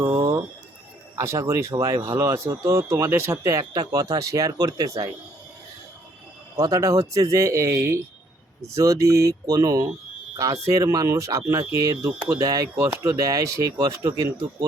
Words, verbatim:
তো আশা করি সবাই ভালো আছো। তো তোমাদের সাথে একটা কথা শেয়ার করতে চাই। কথাটা হচ্ছে যে এই, যদি কোনো কাছের মানুষ আপনাকে দুঃখ দেয়, কষ্ট দেয়, সেই কষ্ট কিন্তু